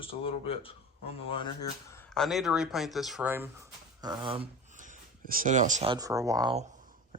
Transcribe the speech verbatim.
just a little bit on the liner here. I need to repaint this frame. Um, it sat outside for a while.